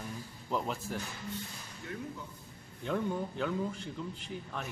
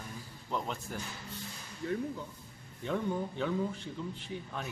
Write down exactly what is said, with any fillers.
What, what's this? 열무가. 열무? 열무 시금치? 아니.